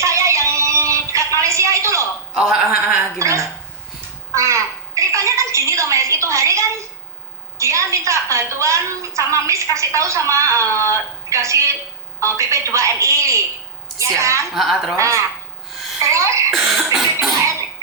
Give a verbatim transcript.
saya yang dekat Malaysia itu loh. Oh, ah, ah, ah, gimana? Terus, ah, ceritanya kan gini loh, Mas. Itu hari kan dia minta bantuan sama Miss, kasih tahu sama uh, kasih uh, B P dua M I, ya kan? Ah, ah, terus? Nah, terus B P dua M I